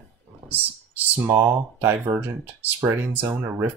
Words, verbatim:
S small divergent spreading zone, a rift